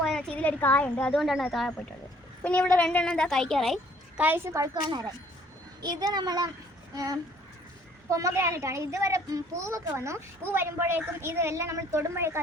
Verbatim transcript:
ഇതിലൊരു കായ ഉണ്ട്, അതുകൊണ്ടാണ് അത് താഴെ പോയിട്ടുള്ളത്. പിന്നെ ഇവിടെ രണ്ടെണ്ണം എന്താ കഴിക്കാറായി, കായ്ച്ച് പഴുക്കാനായി. ഇത് നമ്മൾ പൊമഗ്രാനൈറ്റ് ആണ്. ഇതുവരെ പൂവൊക്കെ വന്നു. പൂ വരുമ്പോഴേക്കും ഇത് എല്ലാം നമ്മൾ തൊടുമ്പോഴേക്കും